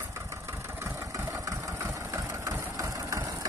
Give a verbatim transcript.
(no speech)